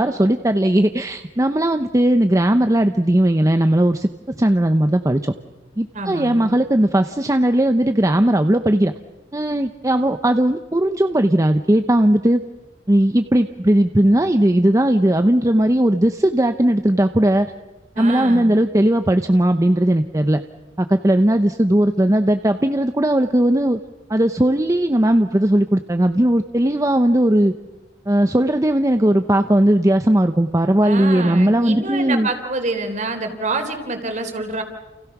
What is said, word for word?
யாரும் சொல்லி தரலையே! நம்மலாம் வந்துட்டு இந்த கிராமர்லாம் எடுத்துக்கிட்டீங்கன்னு வைங்களேன், நம்மலாம் ஒரு சிக்ஸ்த் ஸ்டாண்டர்ட் அது மாரி தான் படிச்சோம். இப்ப ஆமா. என் மகளுக்கு இந்த ஃபர்ஸ்ட் ஸ்டாண்டர்ட்லயே வந்துட்டு கிராமர் அவ்ளோ படிக்கிறா. அ அவ அது வந்து புரிஞ்சும் படிக்கிறா. அது கேட்டா வந்துட்டு இ- இப்படி இப்படி இப்படின்னா இது இதுதான் இது அப்படின்ற மாரி ஒரு திஸ் தாட்ன்னு எடுத்துக்கிட்டா கூட, ஆ. நம்மலாம் வந்து அந்த அளவுக்கு தெளிவா படிச்சோமா அப்படின்றது எனக்கு தெரியல. பக்கத்துல இருந்தா திஸ், தூரத்துல இருந்தா தட் அப்படிங்கிறது கூட அவளுக்கு வந்து அத சொல்லி எங்க மேம் இப்படிதான் சொல்லிக் குடுத்தாங்க அப்படின்னு ஒரு தெளிவா வந்து ஒரு அ சொல்றதே வந்து எனக்கு ஒரு பார்க்க வந்து வித்தியாசமா இருக்கும். ஆ பரவாயில்லையே! நம்மலாம் வந்துட்டு இன்னொன்னு நான் பார்க்கும்போது என்னன்னா, அந்த ப்ராஜெக்ட் மெத்தட்ல சொல்றாங்க.